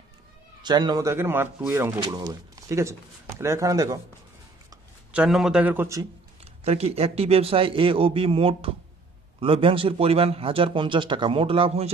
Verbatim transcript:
চার নম্বর দাগের mark two এর অঙ্কগুলো হবে, ঠিক আছে। তাহলে এখানে দেখো চার নম্বর দাগের করছি, তাহলে কি একটি ব্যবসায় এ ও বি মোট লভ্যাংশের পরিমাণ হাজার পঞ্চাশ টাকা, মোট লাভ হয়েছে